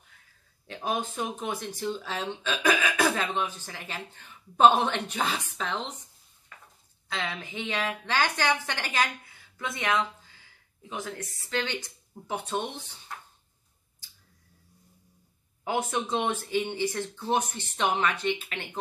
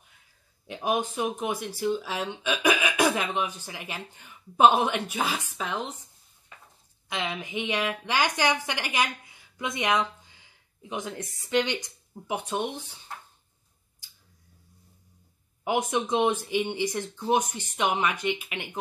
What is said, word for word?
It also goes into, um, there we go, I've just said it again, bottle and jar spells. Um, here, there, so I've said it again, bloody hell. It goes into spirit bottles. Also goes in, it says grocery store magic, and it goes